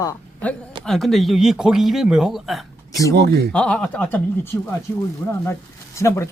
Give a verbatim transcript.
아, 아 근데 이, 이 고기 이름이 뭐야? 귀고기. 아, 아, 아, 참 이게 지우, 아, 지우이구나. 나 지난번에